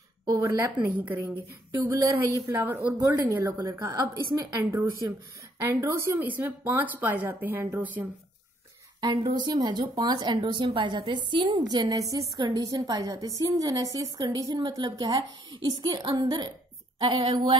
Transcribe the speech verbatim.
Overlap नहीं करेंगे। Tubular है ये फ्लावर और गोल्डन येलो कलर का। अब इसमें एंड्रोशियम, एंड्रोशियम इसमें पांच पाए जाते हैं। एंड्रोशियम एंड्रोशियम है जो पांच एंड्रोशियम पाए जाते हैं। सिनजेनेसिस कंडीशन पाए जाते हैं। सिनजेनेसिस कंडीशन मतलब क्या है, इसके अंदर